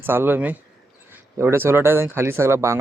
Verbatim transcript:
चाललोय मी. एवढे सोलट आहेत आणि खाली सगळा बांग